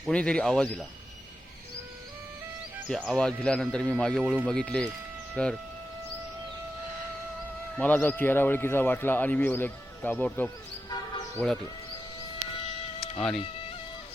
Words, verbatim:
कोणीतरी आवाज दिला. ते आवाज दिल्यानंतर मी मागे वळून बघितले तर मला जो चेहरा ओळखीचा वाटला आणि मी ओळख ताबडतोब ओळखलं आणि